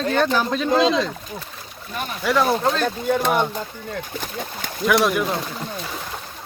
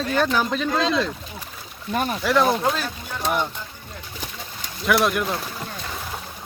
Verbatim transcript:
নাম পেছন করেছিলে? না না এই দেখো ছেড়ে দাও ছেড়ে দাও